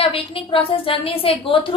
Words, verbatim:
awakening process journey से go through